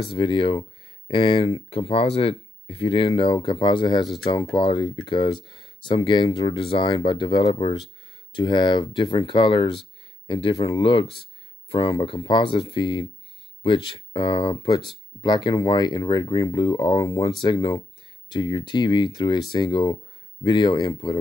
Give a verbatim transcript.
this video. And Composite, if you didn't know, Composite has its own qualities because some games were designed by developers to have different colors and different looks from a composite feed, which uh, puts black and white and red, green, blue all in one signal to your T V through a single video input.